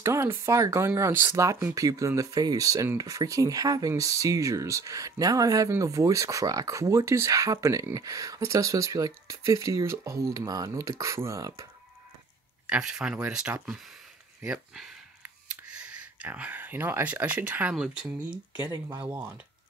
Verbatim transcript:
gone far going around slapping people in the face and freaking having seizures. Now I'm having a voice crack. What is happening? I'm supposed to be like fifty years old, man. What the crap? I have to find a way to stop him. Yep. Now, you know, I, sh I should time loop to me getting my wand.